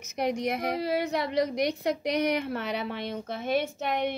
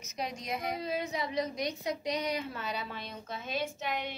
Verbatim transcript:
कर दिया है। व्यूअर्स आप लोग देख सकते हैं हमारा मायों का हेयर स्टाइल